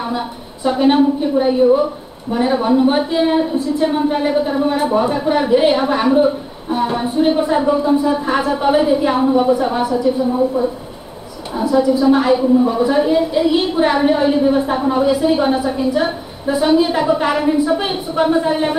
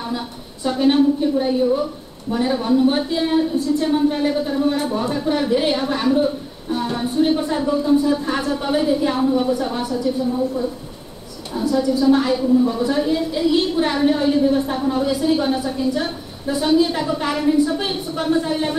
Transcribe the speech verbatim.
आउन सकेन। मुख्य कुरा यो हो भनेर भन्नुभयो। त्यो शिक्षा मन्त्रालयको तर्फबाट भएका कुराहरू धेरै। अब हाम्रो सूर्य प्रसाद गौतम सर थाहा छ, तलैदेखि आउनुभएको छ, उहाँ सचिवसम्म उप सचिवसम्म आइपुग्नु भएको छ। यी कुराहरूले अहिले व्यवस्थापन अब यसरी गर्न सकिन्छ र संहिताको कार्यान्वयन सबै कर्मचारीलाई